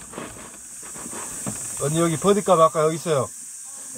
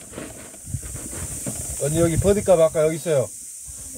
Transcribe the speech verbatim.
언니 여기 버디값 아까 여기 있어요.